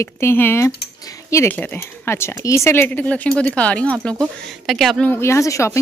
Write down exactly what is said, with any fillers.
देखते हैं, ये देख लेते हैं। अच्छा, ई से रिलेटेड कलेक्शन को दिखा रही हूँ आप लोगों को, ताकि आप लोग यहाँ से शॉपिंग